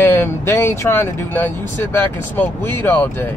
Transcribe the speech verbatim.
And they ain't trying to do nothing. You sit back and smoke weed all day.